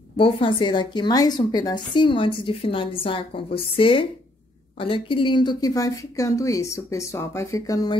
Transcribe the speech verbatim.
Vou fazer aqui mais um pedacinho antes de finalizar com você. Olha que lindo que vai ficando isso, pessoal. Vai ficando uma